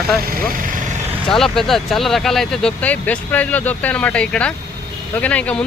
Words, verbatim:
చాలా పెద్ద చాలా రకాలు అయితే దొరుకుతాయి, బెస్ట్ ప్రైస్లో దొరుకుతాయి అనమాట ఇక్కడ. ఓకేనా, ఇంకా